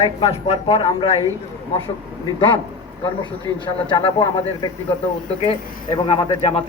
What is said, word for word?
এক মাস পর পর আমরা এই মশক নিধন কর্মসূচি ইনশাআল্লাহ চালাবো আমাদের ব্যক্তিগত উদ্যোগে এবং আমাদের জামাত